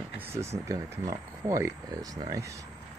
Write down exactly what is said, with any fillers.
This isn't going to come out quite as nice.